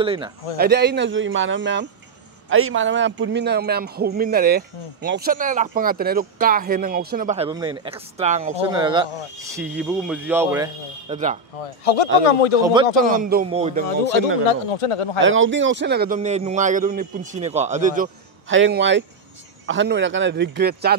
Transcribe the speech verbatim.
लेना अदे अइनाजु इमाना मैम आई इमाना ma'am पुनमिना ma'am होमिनरे ngौसना Lakhpa गातने दो का हेन ngौसना बा हाइबम लेने एक्स्ट्रा ngौसनागा सिगिबुगुमजु यावरे नद्रा हौगतपा ngमोइदो हौगतपा ngमदो मोइदो ngौसना ngौसनागा हाय ngौदि ngौसनागा दमने नुंगाइगा दमने पुनसिने को अदे जो हायंग वाइ अहन ओइना काना रिग्रेट